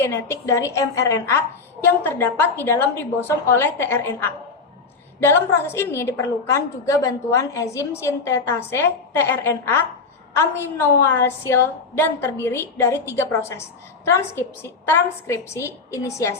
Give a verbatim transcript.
genetik dari mRNA yang terdapat di dalam ribosom oleh tRNA. Dalam proses ini diperlukan juga bantuan enzim sintetase tRNA, aminoasil, dan terdiri dari tiga proses: transkripsi, transkripsi, inisiasi,